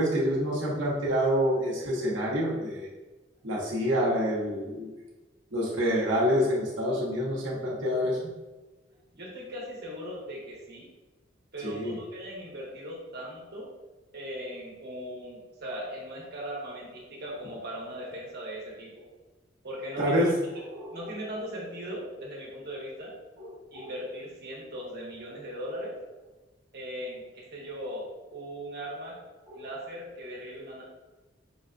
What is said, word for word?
Es que ellos no se han planteado ese escenario de la C I A, el, los federales en Estados Unidos no se han planteado eso. Yo estoy casi seguro de que sí, pero dudo Sí, que hayan invertido tanto en un, o sea, en una escala armamentística como para una defensa de ese tipo. Porque no tal tiene tanto, vez, no tiene tanto sentido, desde mi punto de vista, invertir cientos de millones de dólares en, qué sé yo, un arma láser que derribe una nave.